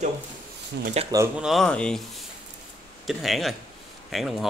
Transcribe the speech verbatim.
chung mà chất lượng của nó thì chính hãng rồi, hãng đồng hồ